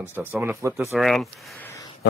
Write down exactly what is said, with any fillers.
and stuff. So I'm going to flip this around.